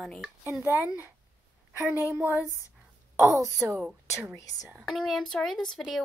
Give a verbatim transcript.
funny. And then her name was also Teresa. Anyway, I'm sorry this video